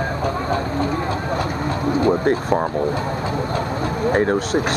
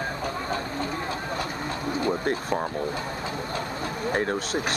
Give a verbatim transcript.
Ooh, a big Farmall eight oh six.